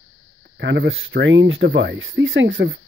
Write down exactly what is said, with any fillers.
kind of a strange device. These things have